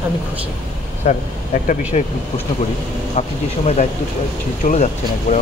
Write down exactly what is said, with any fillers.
আমি খুশি। স্যার একটা বিষয়ে প্রশ্ন করি, আপনি যে সময় দায়িত্ব চলে যাচ্ছেন একবারে